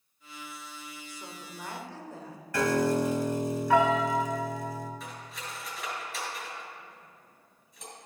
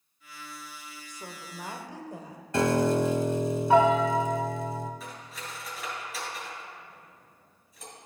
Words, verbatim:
Sonata.